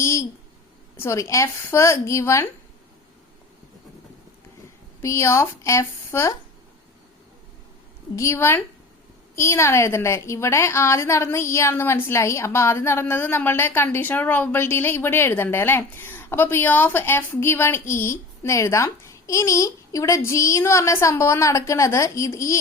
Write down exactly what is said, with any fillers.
E, sorry, F given P of F given E എന്നാണ് എഴുതേണ്ടത്. ഇവിടെ ആദ്യം നടന്നത് E ആണെന്ന് മനസ്സിലായി. അപ്പൊ ആദ്യം നടന്നത് നമ്മളുടെ കണ്ടീഷണൽ പ്രോബബിലിറ്റിയിൽ ഇവിടെ എഴുതണ്ടേ അല്ലെ. അപ്പൊ P of F given E എന്ന് എഴുതാം. ഇനി ഇവിടെ G എന്ന് പറഞ്ഞ സംഭവം നടക്കുന്നത് ഈ